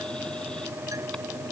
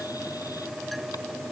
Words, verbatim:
(no speech)